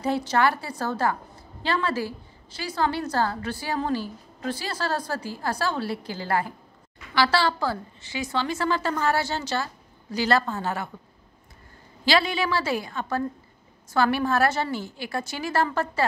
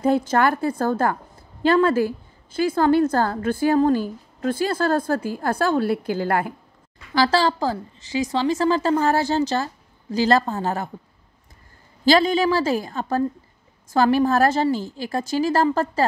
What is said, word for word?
अध्याय चार ते चौदा यामध्ये श्री स्वामींचा नृसिंहमुनी नृसिंह सरस्वती असा उल्लेख केलेला आहे. आता आपण श्री स्वामी समर्थ महाराजांच्या लीला पाहणार आहोत. या लीलेमध्ये आपण स्वामी महाराजांनी एका चिनी दाम्पत्या